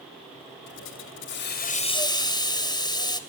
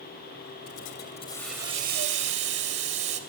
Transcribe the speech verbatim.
(no speech)